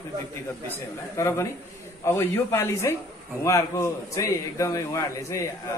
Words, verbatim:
व्यक्तिगत विषय होला। तर पनि अब यो पालि चाहिँ उहाँहरूको चाहिँ एकदमै उहाँहरूले चाहिँ